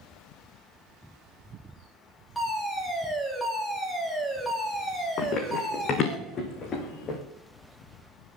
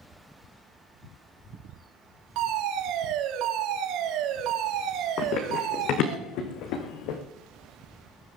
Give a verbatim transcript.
(no speech)